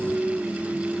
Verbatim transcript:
(no speech)